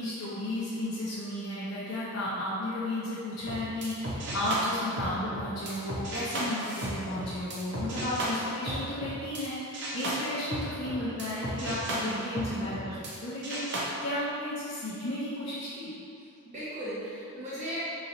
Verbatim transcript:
Stories इनसे सुनी है, या क्या का आपने कभी इनसे पूछा है कि आप जिस मुकाम पर पहुँचे हो कैसे नतीजे से पहुँचे हो? मतलब आप इंस्पिरेशन तो लेती ही हैं, इंस्पिरेशन तो फील होता है कि आप कभी इनसे लर्न कर सकते हो, लेकिन क्या आपने इनसे सीखने की कोशिश की? बिल्कुल, मुझे